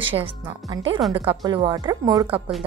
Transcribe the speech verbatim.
చేస్తున్నాం. అంటే రెండు కప్పులు వాటర్, మూడు కప్పులు